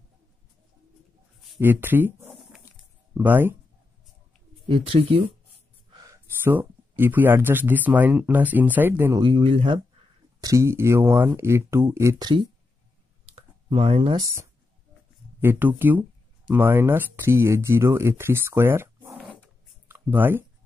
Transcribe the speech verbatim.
a three by a three cube. So if we adjust this minus inside, then we will have three a one a two a three minus a two cube minus three a zero a three square by